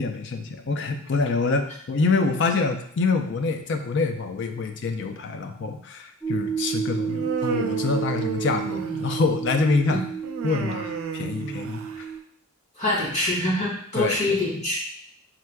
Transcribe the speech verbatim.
也没剩钱。我感我感觉我的，我因为我发现了，因为我国内在国内的话，我也会煎牛排，然后就是吃各种牛，然后我知道大概这个价格，然后来这边一看，我的妈，便宜便宜，快点吃，多吃一点吃。